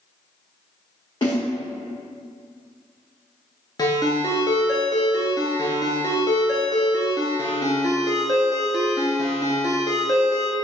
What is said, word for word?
(no speech)